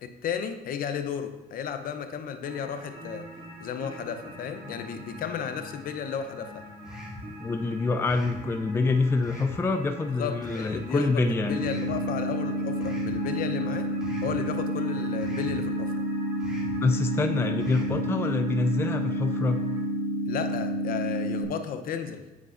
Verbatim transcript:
التاني هيجي عليه دوره، هيلعب بقى مكان ما البليه راحت زي ما هو حدفها، فاهم؟ يعني بيكمل على نفس البليه اللي هو حدفها. واللي بيوقع البليه دي في الحفره بياخد كل بليه، يعني البليه اللي واقفه على اول الحفره بالبليه اللي معاه هو اللي بياخد كل البليه اللي في الحفره. بس استنى، اللي بيخبطها ولا اللي بينزلها في الحفره؟ لا، يخبطها وتنزل.